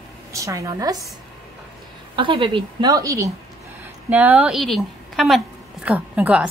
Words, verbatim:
shine on us. Okay, baby, no eating. No eating. Come on, let's go. Let's go outside.